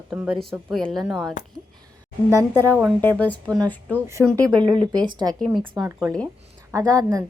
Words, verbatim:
ಕೊತ್ತಂಬರಿ ಸೊಪ್ಪು ಎಲ್ಲನೂ ಹಾಕಿ ನಂತರ ಒಂದು ಟೇಬಲ್ ಸ್ಪೂನಷ್ಟು ಶುಂಠಿ ಬೆಳ್ಳುಳ್ಳಿ ಪೇಸ್ಟ್ ಹಾಕಿ ಮಿಕ್ಸ್ ಮಾಡ್ಕೊಳ್ಳಿ. ಅದಾದ ನಂತರ